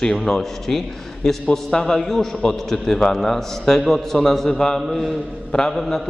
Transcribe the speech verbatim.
przyjemności jest postawa już odczytywana z tego, co nazywamy prawem naturalnym.